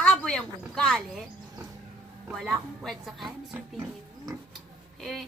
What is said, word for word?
Abo yung ugali. Wala akong kwet sa kaya, Mister Piggy. Eh,